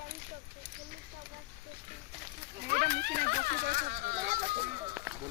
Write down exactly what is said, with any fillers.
এটা মুখে না বসে বসে